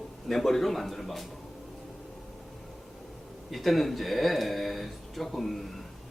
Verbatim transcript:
내 머리로 만드는 방법. 이때는 이제 조금